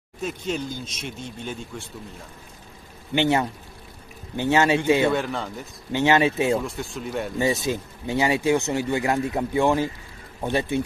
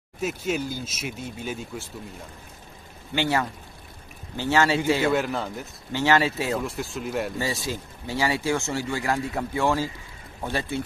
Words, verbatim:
Chi è l'incedibile di questo Milan? Maignan. Maignan e Teo. Più di Teo Hernandez? Maignan e Teo. Sullo stesso livello? Beh, sì, Maignan e Teo sono i due grandi campioni. Ho detto in